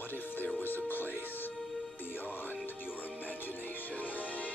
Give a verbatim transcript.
What if there was a place beyond your imagination?